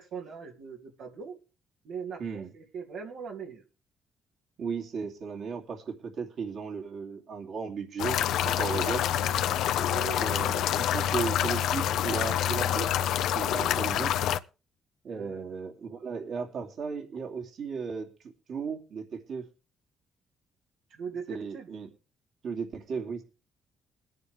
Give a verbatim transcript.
personnage de, de Pablo, mais Narcos hmm. était vraiment la meilleure. Oui, c'est, c'est la meilleure parce que peut-être ils ont le, un grand budget pour les autres. Euh, c'est, c'est le type qui a, qui a, euh, voilà. Et à part ça, il y a aussi euh, True Detective. True Detective. Une... True Detective, oui.